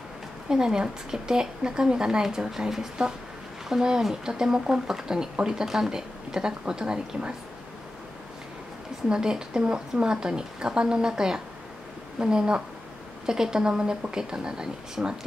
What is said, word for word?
メガネをつけて中身がない状態ですと、このようにとてもコンパクトに折りたたんでいただくことができます。ですのでとてもスマートにカバンの中や胸のジャケットの胸ポケットなどにしまって